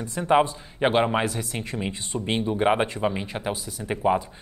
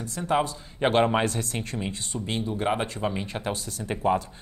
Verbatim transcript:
centavos e agora mais recentemente subindo gradativamente até os sessenta e quatro